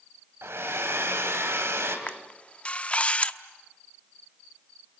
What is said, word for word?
(no speech)